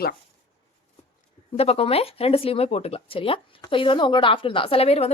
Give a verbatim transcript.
போட்டுக்கலாம். இந்த பக்கமே ரெண்டு ஸ்லீவுமே போட்டுக்கலாம். சரியா? ஸோ இது வந்து உங்களோட ஆப்ஷன் தான். சில பேர் வந்து